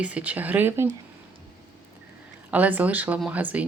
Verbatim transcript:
тисяча гривень, але залишила в магазині.